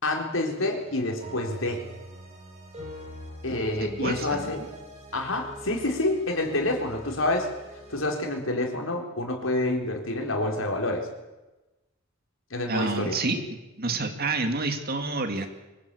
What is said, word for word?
antes de y después de. Eh, y eso hace... Ajá, sí, sí, sí, en el teléfono. Tú sabes, tú sabes que en el teléfono uno puede invertir en la bolsa de valores. En el modo Ah, historia. sí, no sé. Ah, el modo historia.